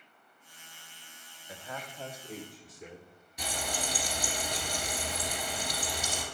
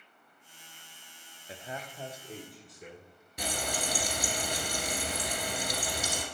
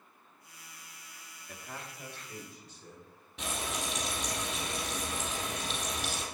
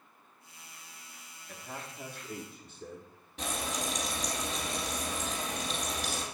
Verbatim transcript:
At half past eight, she said.